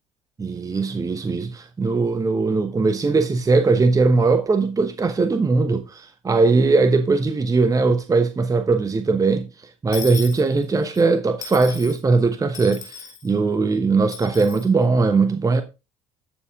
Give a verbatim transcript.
Isso, isso, isso. No, no, no comecinho desse século, a gente era o maior produtor de café do mundo. Aí, aí depois dividiu, né? Outros países começaram a produzir também. Mas a gente, a gente acha que é top cinco, viu? Exportador de café. E o, e o nosso café é muito bom, é muito bom.